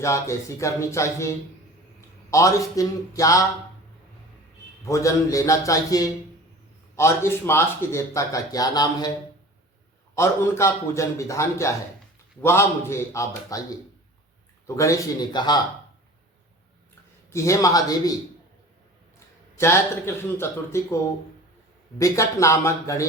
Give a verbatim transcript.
पूजा कैसी करनी चाहिए और इस दिन क्या भोजन लेना चाहिए और इस मास के देवता का क्या नाम है और उनका पूजन विधान क्या है, वह मुझे आप बताइए। तो गणेश जी ने कहा कि हे महादेवी, चैत्र कृष्ण चतुर्थी को विकट नामक गणेश